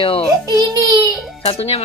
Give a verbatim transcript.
Ayo. Ini. Satunya